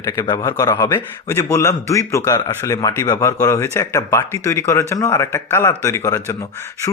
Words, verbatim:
এটাকে ব্যবহার করা হবে। ওই যে বললাম দুই প্রকার আসলে মাটি ব্যবহার করা হয়েছে, একটা বাটি তৈরি করার জন্য আর একটা কালার তৈরি করার জন্য।